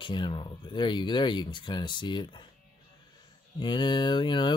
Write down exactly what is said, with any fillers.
camera. There you, there you can kind of see it. You know, you know.